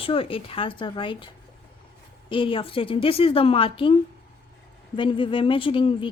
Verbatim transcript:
sure it has the right area of stitching. This is the marking. When we were measuring, we